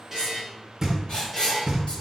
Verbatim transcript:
(no speech)